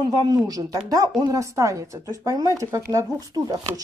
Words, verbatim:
вам нужен, тогда он растается. То есть, понимаете, как на двух стульях очень